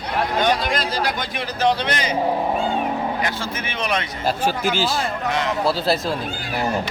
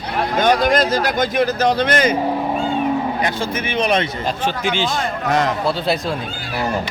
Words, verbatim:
দেওয়া যাবে, যেটা কইছি ওটা দেওয়া যাবে। একশো তিরিশ বলা হয়েছে। একশো তিরিশ? হ্যাঁ। কত চাইছে উনি?